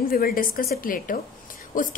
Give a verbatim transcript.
We will discuss it later. उसके